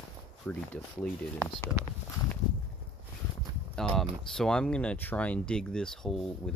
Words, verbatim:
pretty deflated and stuff. Um, so I'm gonna try and dig this hole with